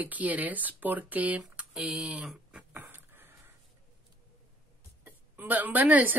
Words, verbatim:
quieres, porque eh, van a decir